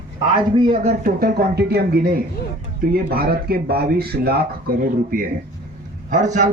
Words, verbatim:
आज भी अगर टोटल क्वांटिटी हम गिने तो ये भारत के बाईस लाख करोड़ रुपए है। हर साल